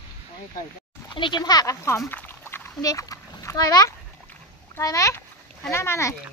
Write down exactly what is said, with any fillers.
อันนี้กินผักอ่ะหอมอันนี้อร่อยไหมอร่อยไหมหันหน้ามาหน่อย